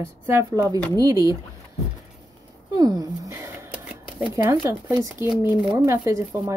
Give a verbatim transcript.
self-love is needed. Hmm. Thank you, angels. Please give me more messages for my